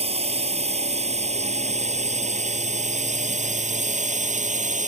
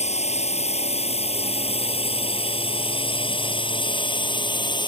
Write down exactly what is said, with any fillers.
(no speech)